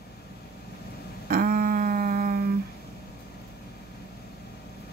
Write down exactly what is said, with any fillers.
Um,